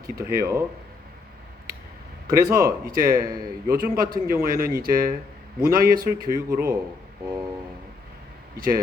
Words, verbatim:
기도 해요. 그래서 이제 요즘 같은 경우에는 이제 문화예술 교육으로 어 이제